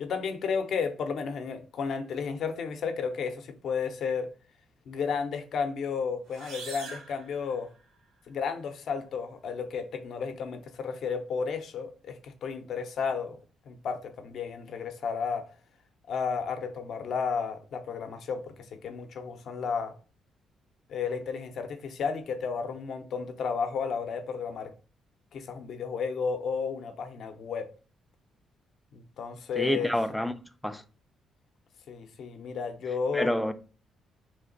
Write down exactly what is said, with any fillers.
Yo también creo que, por lo menos en- con la inteligencia artificial, creo que eso sí puede ser grandes cambios, pueden haber grandes cambios, grandes saltos a lo que tecnológicamente se refiere. Por eso es que estoy interesado, en parte también, en regresar a, a, a retomar la, la programación, porque sé que muchos usan la, eh, la inteligencia artificial y que te ahorra un montón de trabajo a la hora de programar quizás un videojuego o una página web. Sí, te Entonces... ahorra mucho paso. Sí, sí, mira, yo, Pero